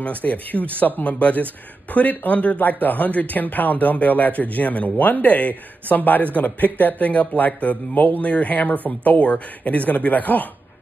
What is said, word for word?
They have huge supplement budgets. Put it under like the one hundred ten pound dumbbell at your gym. And one day somebody's going to pick that thing up like the Mjolnir hammer from Thor. And he's going to be like, oh,